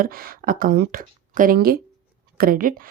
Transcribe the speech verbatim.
Account करेंगे credit.